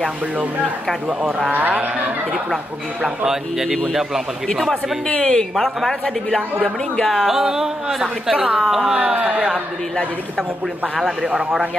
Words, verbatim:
Yang belum menikah dua orang, ah. jadi pulang pergi pulang pergi. Oh, jadi bunda pulang pergi. Itu masih pergi. Mending. Malah kemarin saya dibilang udah meninggal, oh, sakit keras. Oh. Tapi alhamdulillah, jadi kita ngumpulin pahala dari orang-orang yang